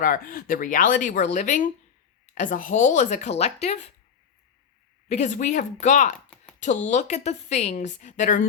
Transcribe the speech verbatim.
our, the reality we're living as a whole, as a collective? Because we have got to look at the things that are